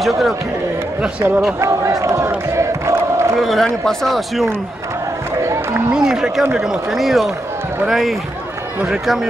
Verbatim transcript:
Yo creo que, gracias Álvaro, creo que el año pasado ha sido un, un mini recambio que hemos tenido, que por ahí los recambios